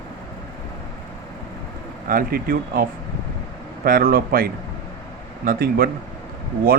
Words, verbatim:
altitude of parallelopiped, nothing but